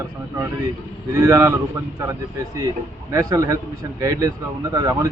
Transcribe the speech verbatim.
సంబంధించినటువంటి విధి విధానాలు రూపొందించాలని చెప్పేసి national health machine guide lines లో ఉన్నది, అది అమలు